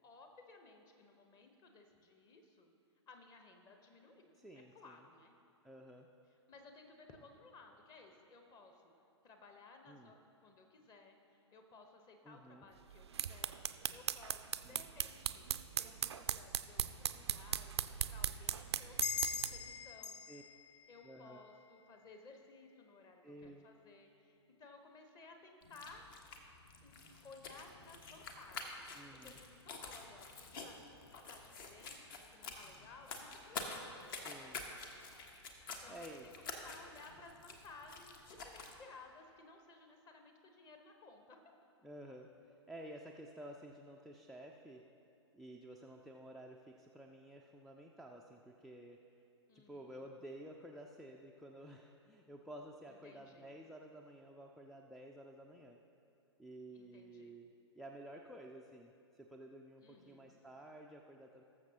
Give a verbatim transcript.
Obviamente que no momento que eu decidi isso, a minha renda diminuiu, é Sim, sim. claro, né. Aham. Mas eu tento ver pelo outro lado, que é esse, eu posso trabalhar nas Hum. ho quando eu quiser, eu posso aceitar o Uhum. trabalho que eu quiser, eu posso, de repente, ter a possibilidade de eu cozinhar ou cozinhar pra alguém se eu sentir disposição, Sim. eu Aham. posso fazer exercício no horário que eu quero Sim. fazer. Então eu comecei a tentar en olhar para as vantagens, porque Uhum. assim, quando eu olho as pra mim o que tá diferente, o que não tá legal, é simplesmente o Sim. dinheiro. Então eu É, queria e começar a olhar para as vantagens diferenciadas que não seja necessariamente com o dinheiro na conta. Aham. É, e essa questão, assim, de não ter chefe e de você não ter um horário fixo pra mim é fundamental, assim, porque, tipo, eu Uhum. odeio acordar cedo e quando eu posso, assim, acordar Entendi. dez horas da manhã, eu vou acordar dez horas da manhã. Entendi. E e é a melhor coisa, assim, você poder dormir um pouquinho mais Uhum. tarde, acordar tam